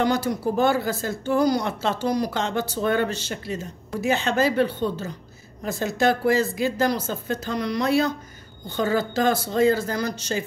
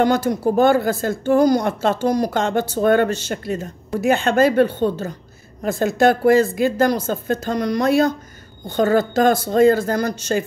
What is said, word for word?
طماطم كبار غسلتهم وقطعتهم مكعبات صغيرة بالشكل ده. ودي يا حبايبي الخضرة غسلتها كويس جدا وصفيتها من المية وخرطتها صغير زي ما انتوا شايفين.